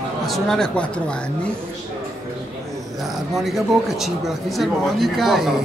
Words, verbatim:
A suonare a quattro anni, l'armonica a bocca, cinque la fisarmonica e